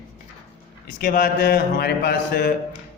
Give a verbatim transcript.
इसके बाद हमारे पास